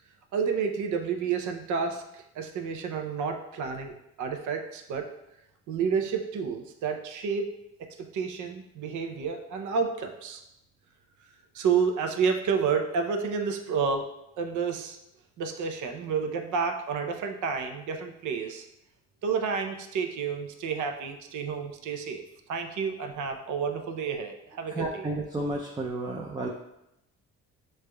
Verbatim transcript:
Ultimately, W B S and task estimation are not planning artifacts but leadership tools that shape expectation, behavior, and outcomes. So, as we have covered everything in this uh, in this discussion, we will get back on a different time, different place. Till the time, stay tuned, stay happy, stay home, stay safe. Thank you, and have a wonderful day ahead. Have a good Yeah, day. thank you so much for your uh, well